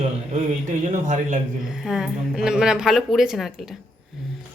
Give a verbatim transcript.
ওই ওই তো ওই জন্য ভারী লাগছিল। হ্যাঁ মানে ভালো পুড়েছে নারকেলটা।